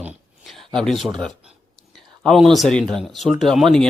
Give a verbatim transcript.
அப்படின்னு சொல்கிறார். அவங்களும் சரின்றாங்க. சொல்லிட்டு, அம்மா நீங்கள்